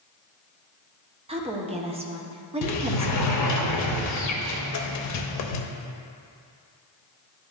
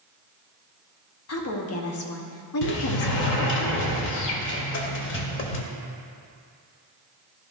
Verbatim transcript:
How about get us one? When you can start?